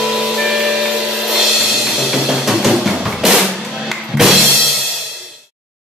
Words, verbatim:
(no speech)